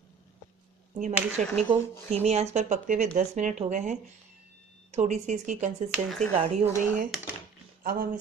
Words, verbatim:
ये हमारी चटनी को धीमी आंच पर पकते हुए दस मिनट हो गए हैं। थोड़ी सी इसकी कंसिस्टेंसी गाढ़ी हो गई है। अब हम